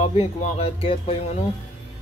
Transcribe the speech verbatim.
Sabi, kumakayat-kayat pa yung ano.